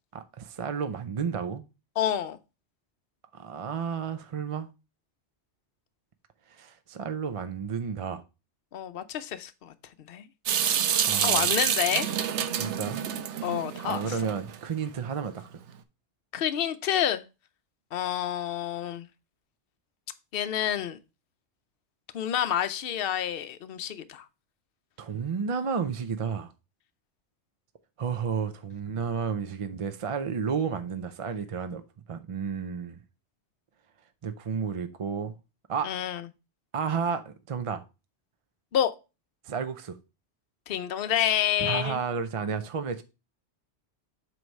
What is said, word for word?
아, 쌀로 만든다고? 어, 아, 설마? 쌀로 만든다. 어, 맞출 수 있을 것 같은데. 다 아, 왔는데? 진짜? 어, 다 아, 왔어. 그러면 큰 힌트 하나만 딱 줘. 큰 힌트. 어, 얘는 동남아시아의 음식이다. 동남아 음식이다. 허허, 동남아 음식인데 쌀로 만든다. 쌀이 들어간다. 음, 근데 국물이고. 아, 음, 아하, 정답. 뭐, 쌀국수. 딩동댕. 하하, 그렇지 않아. 내가 처음에